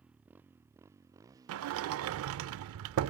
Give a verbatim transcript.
(no speech)